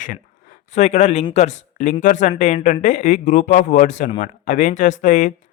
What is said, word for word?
So ఇక్కడ linkers linkers అంటే ఏంటంటే ఇవి గ్రూప్ ఆఫ్ వర్డ్స్ అనమాట. అవి ఏం చేస్తాయి,